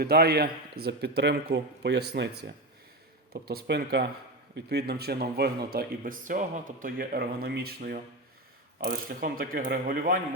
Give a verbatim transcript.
відповідає за підтримку поясниці. Тобто спинка відповідним чином вигнута і без цього, тобто є ергономічною. Але шляхом таких регулювань